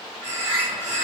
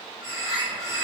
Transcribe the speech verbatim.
(no speech)